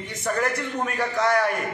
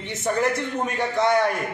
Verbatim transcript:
की सगळ्याचीच भूमिका काय आहे